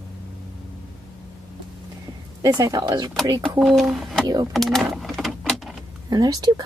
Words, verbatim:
This I thought was pretty cool. You open it up, and there's two